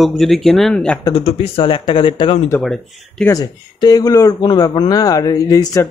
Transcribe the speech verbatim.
যদি কেনেন একটা দুটো পিস তাহলে এক টাকা দেড় টাকাও নিতে পারে, ঠিক আছে। তো এগুলোর কোনো ব্যাপার না। আর রেজিস্টার